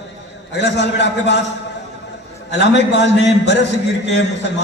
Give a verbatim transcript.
अगला सवाल बेटा आपके पास, अल्लामा इकबाल ने बरसगीर के मुसलमान